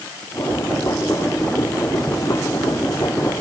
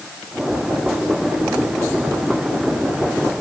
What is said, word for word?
(no speech)